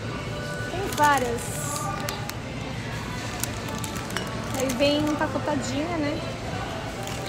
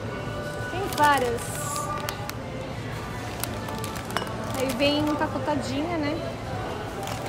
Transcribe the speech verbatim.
Tem várias. Aí vem empacotadinha, né?